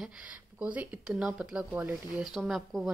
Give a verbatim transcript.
Because ये इतना पतला क्वालिटी है। सो मैं आपको